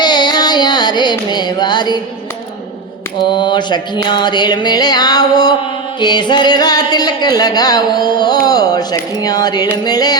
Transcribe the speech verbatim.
આયા રે મેવારી ઓ સખિયા રેલ મેળે આવો કેસર રા તિલક લગાવો સખિયા રેલ મેળે